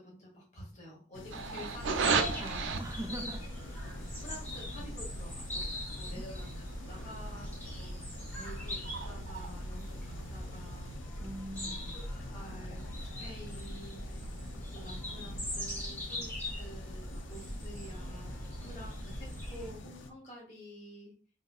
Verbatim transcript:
제가 막 봤어요. 어디 제일 싸게 프랑스 파리로 들어가고 네덜란드 갔다가 벨기에 갔다가 런던 갔다가 음, 포르투갈, 스페인, 그다음 프랑스, 스위스, 오스트리아, 프랑스, 체코, 헝가리